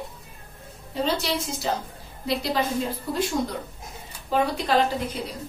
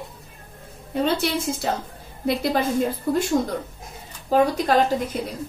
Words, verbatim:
এগুলো chain system দেখতে পাচ্ছেন ভিউয়ার্স, খুবই সুন্দর। পরবর্তী কালারটা দেখিয়ে দিন।